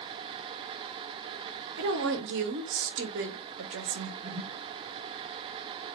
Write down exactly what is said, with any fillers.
I don't want you, stupid, addressing